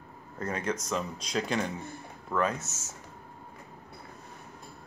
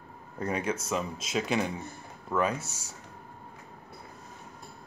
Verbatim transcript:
Are you going to get some chicken and rice?